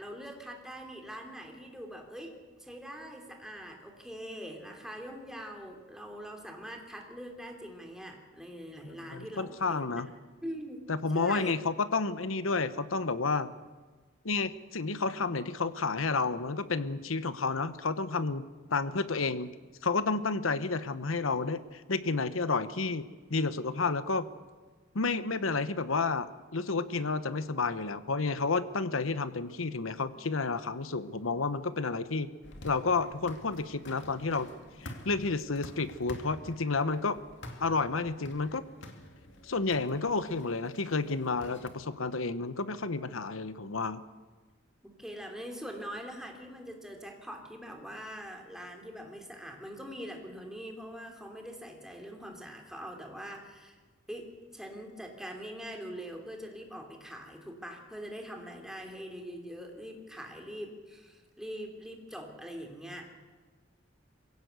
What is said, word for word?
เราเลือกคัดได้นี่ร้านไหนที่ดูแบบเอ้ยใช้ได้สะอาดโอเคราคาย่อมเยาเราเราสามารถคัดเลือกได้จริงไหมอ่ะในหลายร้านที่เราค่อนข้างนะแต่ผมมองว่ายังไงเขาก็ต้องไอ้นี่ด้วยเขาต้องแบบว่ายังไงสิ่งที่เขาทำเนี่ยที่เขาขายให้เรามันก็เป็นชีวิตของเขานะเขาต้องทำตังค์เพื่อตัวเองเขาก็ต้องตั้งใจที่จะทำให้เราได้ได้กินอะไรที่อร่อยที่ดีต่อสุขภาพแล้วก็ไม่ไม่เป็นอะไรที่แบบว่ารู้สึกว่ากินแล้วเราจะไม่สบายอยู่แล้วเพราะยังไงเขาก็ตั้งใจที่ทำเต็มที่ถึงแม้เขาคิดอะไรราคาไม่สูงผมมองว่ามันก็เป็นอะไรที่เราก็ทุกคนควรจะคิดนะตอนที่เราเลือกที่จะซื้อสตรีทฟู้ดเพราะจริงๆแล้วมันก็อร่อยมากจริงๆมันก็ส่วนใหญ่มันก็โอเคหมดเลยนะที่เคยกินมาแล้วจากประสบการณ์ตัวเองมันก็ไม่ค่อยมีปัญหาอะไรเลยผมว่าโอเคแหละในส่วนน้อยแล้วค่ะที่มันจะเจอแจ็คพอตที่แบบว่าร้านที่แบบไม่สะอาดมันก็มีแหละคุณโทนี่เพราะว่าเขาไม่ได้ใส่ใจเรื่องความสะอาดเขาเอาแต่ว่าฉันจัดการง่ายๆเร็วๆเพื่อจะรีบออกไปขายถูกปะเพื่อจะได้ทำรายได้ให้ได้เยอะๆรีบขายรีบรีบรีบจบอะไรอย่างเงี้ย